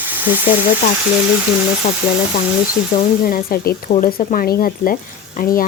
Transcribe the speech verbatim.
हे सर्व टाकलेले जिन्नस आपल्याला चांगले शिजवून घेण्यासाठी थोडंसं पाणी घातलं आहे आणि या